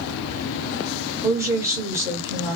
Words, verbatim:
Hozier City Central